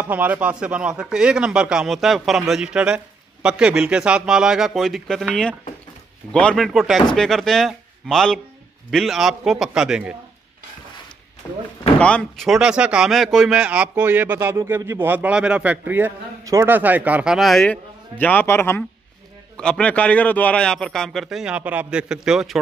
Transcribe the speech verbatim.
आप हमारे पास से बनवा सकते हैं। एक नंबर काम होता है, फर्म रजिस्टर्ड है, पक्के बिल के साथ माल आएगा, कोई दिक्कत नहीं है। गवर्नमेंट को टैक्स पे करते हैं, माल बिल आपको पक्का देंगे। काम छोटा सा काम है, कोई मैं आपको ये बता दूं कि जी बहुत बड़ा मेरा फैक्ट्री है, छोटा सा एक कारखाना है ये, जहाँ पर हम अपने कारीगरों द्वारा यहाँ पर काम करते हैं। यहाँ पर आप देख सकते हो छोटा